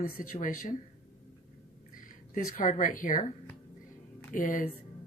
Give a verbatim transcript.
The situation. This card right here is